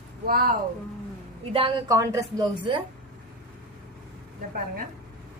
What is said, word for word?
Wow, இதாங்க contrast blouse. இத பாருங்க,